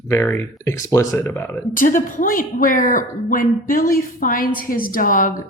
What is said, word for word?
very explicit about it. To the point where when Billy finds his dog